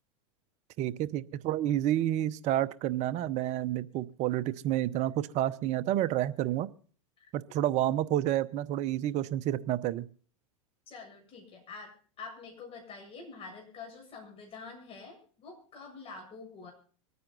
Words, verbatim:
ठीक है ठीक है, थोड़ा इजी स्टार्ट करना ना। मैं मेरे को पॉलिटिक्स में इतना कुछ खास नहीं आता, मैं ट्राई करूंगा, बट थोड़ा वार्म अप हो जाए अपना, थोड़ा इजी क्वेश्चन ही रखना पहले। चलो ठीक है, आप आप मेरे को बताइए, भारत का जो संविधान है वो कब लागू हुआ?